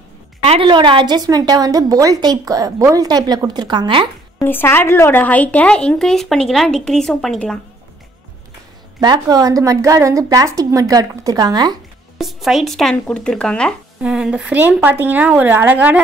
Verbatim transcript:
சேடலோட அட்ஜஸ்ட்மெண்ட்டை வந்து போல் டைப் போல் டைப்பில் கொடுத்துருக்காங்க. நீங்கள் சேடலோட ஹைட்டை இன்க்ரீஸ் பண்ணிக்கலாம், டிக்ரீஸும் பண்ணிக்கலாம். பேக் வந்து மட்கார்டு வந்து பிளாஸ்டிக் மட்கார்டு கொடுத்துருக்காங்க. சைட் ஸ்டாண்ட் கொடுத்துருக்காங்க. இந்த ஃப்ரேம் பார்த்தீங்கன்னா ஒரு அழகான